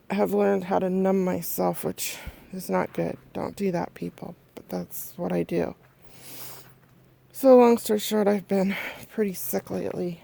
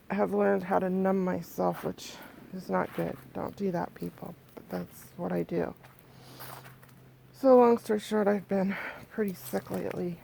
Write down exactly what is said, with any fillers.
have learned how to numb myself, which is not good. Don't do that, people. But that's what I do. So long story short, I've been pretty sick lately.